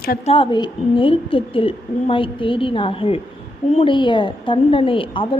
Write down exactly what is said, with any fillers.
கர்த்தாவே, நெருக்கத்தில் உம்மை தேடினார்கள். உம்முடைய தண்டனை அவர்